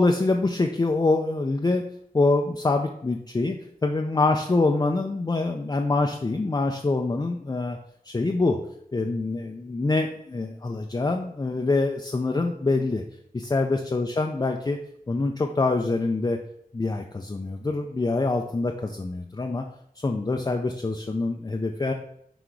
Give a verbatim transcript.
Dolayısıyla bu şekilde o halde o sabit bütçeyi tabii maaşlı olmanın ben maaşlıyım. Maaşlı olmanın eee, şeyi bu. Emm, ne eee, alacağın eee, ve sınırın belli. Bir serbest çalışan belki onun çok daha üzerinde bir ay kazanıyordur, bir ay altında kazanıyordur ama sonunda serbest çalışanın hedefi hep